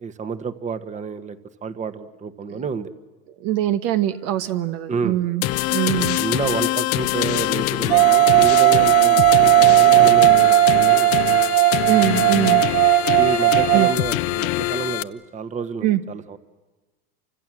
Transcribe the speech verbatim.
ఈ సముద్రపు వాటర్ గాని, లేకపోతే సాల్ట్ వాటర్ రూపంలోనే ఉంది. దేనికి అని అవసరం ఉండదది. హ్మ్. హ్మ్. హ్మ్. కింద వన్ పర్సెంట్ నీటిగుండగానే ఏ విధంగా విషయం హ్మ్. హ్మ్. ఈ మధ్య హ్మ్. కాలంలో అంటే ఈ మధ్య కాలంలో గాదు చాలా రోజుల నుంచి హ్మ్. చాలా సంవత్సరాలు